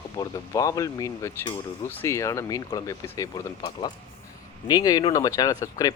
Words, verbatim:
போகிறது வாவல் மீன் வச்சு ஒரு ருசியான மீன் குழம்பு எப்படி செய்ய போகிறதுன்னு பார்க்கலாம். நீங்கள் இன்னும் நம்ம சேனலை சப்ஸ்கிரைப்